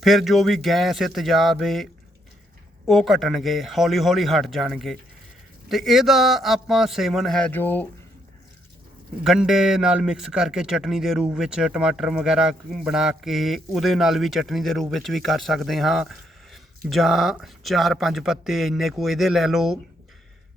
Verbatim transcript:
ਫਿਰ ਜੋ ਵੀ ਗੈਸ ਤੇਜ਼ਾਬ ਏ ਉਹ ਘਟਣਗੇ, ਹੌਲੀ ਹੌਲੀ ਹਟ ਜਾਣਗੇ। ਅਤੇ ਇਹਦਾ ਆਪਾਂ ਸੇਵਨ ਹੈ ਜੋ ਗੰਢੇ ਨਾਲ ਮਿਕਸ ਕਰਕੇ ਚਟਨੀ ਦੇ ਰੂਪ ਵਿੱਚ, ਟਮਾਟਰ ਵਗੈਰਾ ਬਣਾ ਕੇ ਉਹਦੇ ਨਾਲ ਵੀ ਚਟਨੀ ਦੇ ਰੂਪ ਵਿੱਚ ਵੀ ਕਰ ਸਕਦੇ ਹਾਂ, ਜਾਂ ਚਾਰ ਪੰਜ ਪੱਤੇ ਇੰਨੇ ਕੁ ਇਹਦੇ ਲੈ ਲਓ,